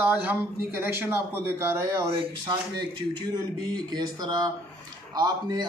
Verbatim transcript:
आज हम अपनी कलेक्शन आपको दिखा रहे हैं और एक साथ में एक ट्यूटोरियल भी कि इस तरह आपने